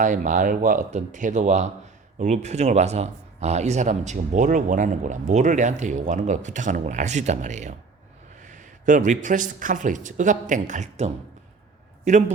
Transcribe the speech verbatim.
의 말과 어떤 태도와 얼굴 표정을 봐서 아, 이 사람은 지금 뭐를 원하는구나, 뭐를 내한테 요구하는구나, 부탁하는구나 알 수 있단 말이에요. 그 repressed conflict, 억압된 갈등 이런